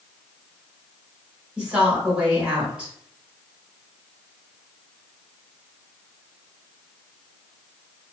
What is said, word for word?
He saw the way out.